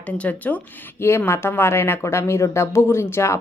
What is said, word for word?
పాటించవచ్చు. ఏ మతం వారైనా కూడా మీరు డబ్బు గురించా